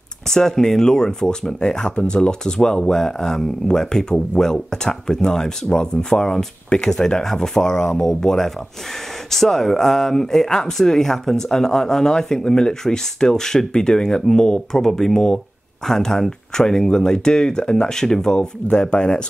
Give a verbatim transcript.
Certainly in law enforcement, it happens a lot as well, where um, where people will attack with knives rather than firearms because they don't have a firearm or whatever. So um, it absolutely happens, and and I think the military still should be doing it more, probably more hand-hand training than they do, and that should involve their bayonets